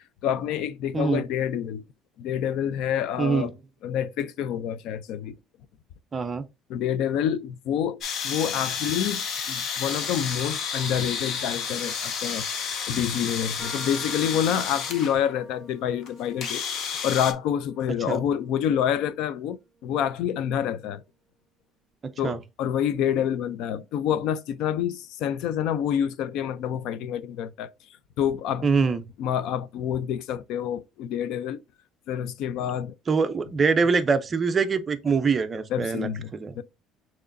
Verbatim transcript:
तो आपने एक देखा हुँ, होगा हुँ। डेयरडेविल, डेयरडेविल है हुँ, अ, हुँ। नेटफ्लिक्स पे होगा शायद से अभी। हाँ, हाँ। तो डेयरडेविल वो वो actually one of the most underrated character है आपका डीसी यूनिवर्स में। तो बेसिकली वो ना एक्चुअली लॉयर रहता है by the by the day और रात को वो सुपर हीरो और अच्छा, वो वो जो लॉयर रहता है वो वो एक्चुअली अंधा रहता है। तो अच्छा। और वही डेयरडेविल बनता है। तो वो अपना जितना भी सेंसेस है ना वो यूज़ करके मतलब वो फाइटिंग-वाइटिंग करता है। तो आप हुँ, हुँ। म आप वो देख सकते हो डेयरडेविल फिर उसके बाद तो वो डेयरडेविल एक वेब सीरीज़ है कि एक मूवी है वेब उसमें सीरीज़ नेटफ्लिक्स पे जो है? है?